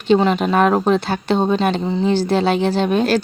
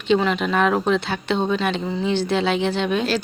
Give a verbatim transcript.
কেমন একটা নাড়ার উপরে থাকতে হবে, না নিচ দিয়ে লাগিয়ে যাবে।